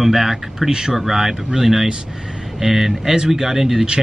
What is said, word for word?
back, pretty short ride, but really nice. And as we got into the